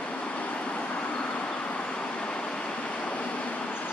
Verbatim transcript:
(no speech)